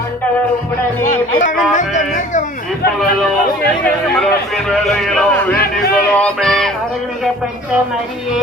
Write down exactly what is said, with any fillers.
வேண்டிக் கொள்ளாமே.